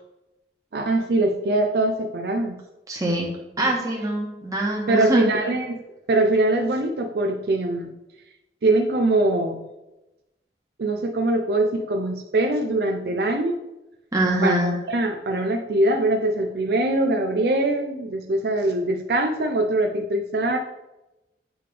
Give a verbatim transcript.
Ah, sí, les queda todo separado. Sí. Ah, sí, no, nada, Pero al nada. final es, pero al final es bonito porque mm, tienen como, no sé cómo lo puedo decir, como esperas durante el año para Ajá. una, para una actividad, ¿verdad? Entonces el primero, Gabriel, después al- descansan, otro ratito Isaac,